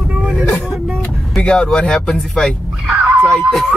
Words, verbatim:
Figure out what happens if I try it.